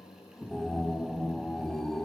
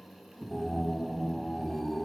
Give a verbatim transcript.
(no speech)